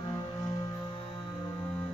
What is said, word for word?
(no speech)